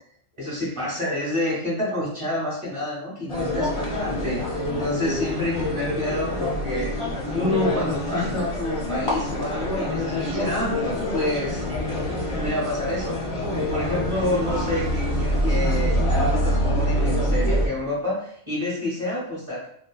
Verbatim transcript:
Eso sí pasa, es de gente aprovechada más que nada, ¿no? Que intenta estafarte. Entonces siempre hay que tener cuidado porque uno cuando va a otro país o algo y necesita, ah, pues me va a pasar eso. O por ejemplo, no sé, que, que ahora estás como en serie que Europa y ves que dice, ah, pues tal.